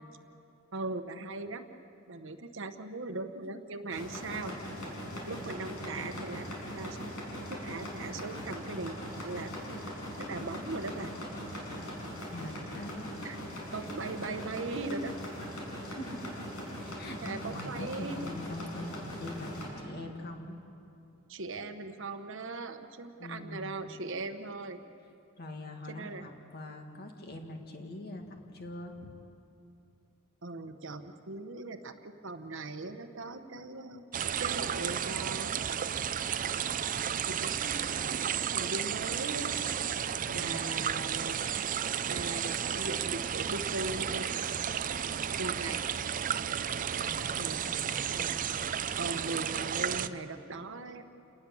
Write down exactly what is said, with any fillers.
Ừ, bà hay đó, bà nghĩ cái chai sông muối là đúng rồi đó, nhưng mà sao lúc mà nông cạn thì là người ta sẽ hạ hạ xuống cầm cái đèn gọi là cái đà bóng rồi đó bà, bóng bay bay bay rồi đó, à, bóng bay chị em không chị em mình không đó, chứ không có anh nào đâu, chị em thôi, rồi à, hồi cho đó nên là học à, có chị em nào chỉ à, tập chưa? ờ, chọn dưới là tập cái phòng này nó có cái cái gọi là thời gian đấy là là được được được được được được ờ vừa ngày đợt đó